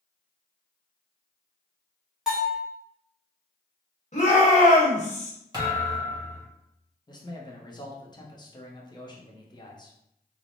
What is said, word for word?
This may have been a result of the tempest stirring up the ocean beneath the ice.